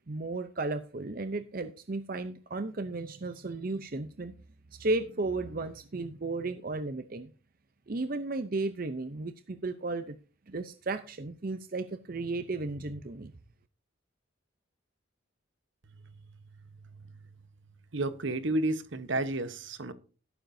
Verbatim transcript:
more colorful, and it helps me find unconventional solutions when straightforward ones feel boring or limiting. Even my daydreaming, which people call di- distraction, feels like a creative engine to me. Your creativity is contagious, Sonam.